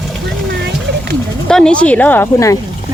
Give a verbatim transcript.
ต้นนี้ฉีดแล้วเหรอคุณนาย